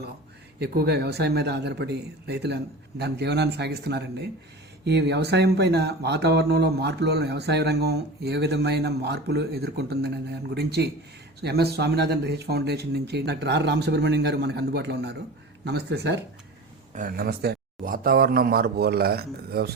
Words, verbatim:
ఎక్కువగా వ్యవసాయం మీద ఆధారపడి రైతులు దాని జీవనాన్ని సాగిస్తున్నారండి. ఈ వ్యవసాయం పైన వాతావరణంలో మార్పుల వల్ల వ్యవసాయ రంగం ఏ విధమైన మార్పులు ఎదుర్కొంటుందనే దాని గురించి ఎంఎస్ స్వామినాథన్ రీసెర్చ్ ఫౌండేషన్ నుంచి డాక్టర్ ఆర్ రామసుబ్రహ్మణ్యం గారు మనకు అందుబాటులో ఉన్నారు. నమస్తే సార్. నమస్తే. వాతావరణ మార్పు వల్ల వ్యవసాయ